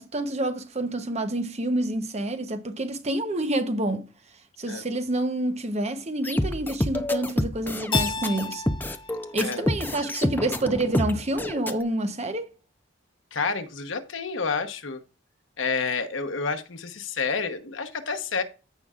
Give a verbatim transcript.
tantos jogos que foram transformados em filmes, em séries, é porque eles têm um enredo bom. Se, se eles não tivessem, ninguém estaria investindo tanto em fazer coisas legais com eles. Esse também, você acha que isso aqui, esse poderia virar um filme ou uma série? Cara, inclusive já tem, eu acho. É, eu, eu acho que, não sei se série, acho que até série.